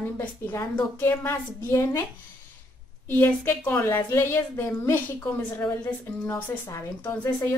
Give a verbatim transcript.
investigando qué más viene. Y es que con las leyes de México, mis rebeldes, no se sabe. Entonces ellos